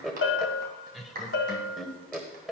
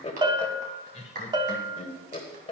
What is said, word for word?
(no speech)